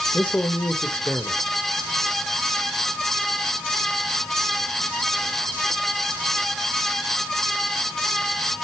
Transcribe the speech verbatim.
Whistle Music Service.